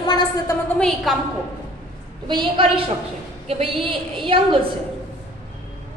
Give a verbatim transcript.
માણસને તમે ગમે એ કામ કહો તો ભાઈ એ કરી શકશે કે ભાઈ એ યંગ છે,